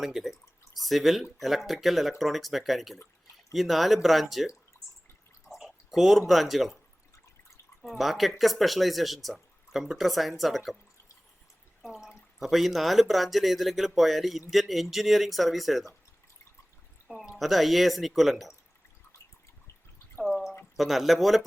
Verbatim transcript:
ആണെങ്കിൽ civil, electrical, electronics, mechanical ഈ നാല് ബ്രാഞ്ച് കോർ ബ്രാഞ്ചുകളാണ്. ബാക്കിയൊക്കെ സ്പെഷ്യലൈസേഷൻസ് ആണ്, കമ്പ്യൂട്ടർ സയൻസ് അടക്കം. അപ്പൊ ഈ നാല് ബ്രാഞ്ചിൽ ഏതിലെങ്കിലും പോയാൽ ഇന്ത്യൻ എഞ്ചിനീയറിംഗ് സർവീസ് എഴുതാം. അത് ഐ എ എസിന് ഇക്വലന്റ് ആണ്. അപ്പൊ നല്ലപോലെ